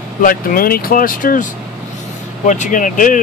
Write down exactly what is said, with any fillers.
like the Mooney clusters, what you're going to do